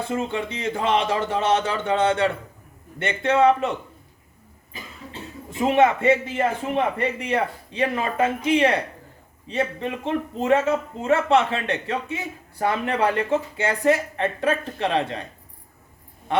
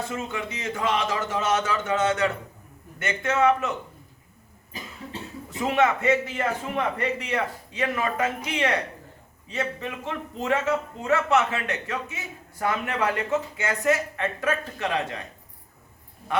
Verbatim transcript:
शुरू कर दिए, धड़ाधड़ धड़ाधड़ धड़ाधड़। देखते हो आप लोग, सूंघा फेंक दिया, सूंघा फेंक दिया। ये नौटंकी है, ये बिल्कुल पूरा का पूरा पाखंड है, क्योंकि सामने वाले को कैसे अट्रैक्ट करा जाए।